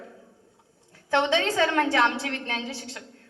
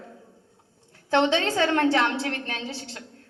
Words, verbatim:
Chaudhari sir म्हणजे आमचे विज्ञानचे शिक्षक.